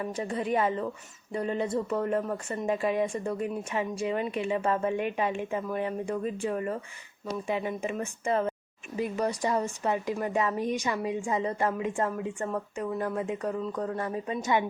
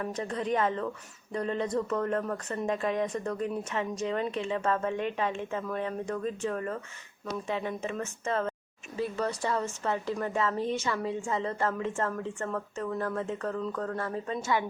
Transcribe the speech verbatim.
आमच्या घरी आलो, दोलोला झोपवलं. मग संध्याकाळी असं दोघींनी छान जेवण केलं. बाबा लेट आले त्यामुळे आम्ही दोघीच जेवलो. मग त्यानंतर मस्त बिग बॉसच्या हाऊस पार्टीमध्ये आम्हीही सामील झालो. तांबडी चांबडीचं मग ते उन्हामध्ये करून करून आम्ही पण छान